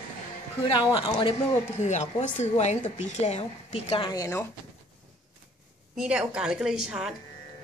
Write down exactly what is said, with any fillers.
คือเราอะเอาอันนี้มาเผื่อก็ซื้อไว้ตั้งแต่ปีที่แล้วปีกลายอะเนาะนี่ได้โอกาสเลยก็เลยชาร์จ